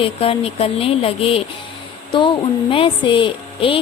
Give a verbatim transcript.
लेकर निकलने लगे तो उनमें से एक